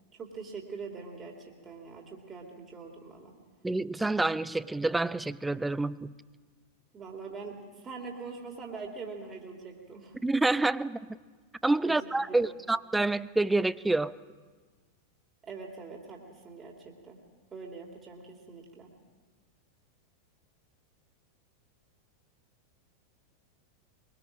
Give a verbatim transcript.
Çok teşekkür ederim gerçekten ya. Çok yardımcı oldun bana. Sen de aynı şekilde. Ben teşekkür ederim asıl. Vallahi ben seninle konuşmasam belki hemen ayrılacaktım. Ama biraz daha evet, şans vermek de gerekiyor. Evet evet haklısın gerçekten. Öyle yapacağım kesinlikle.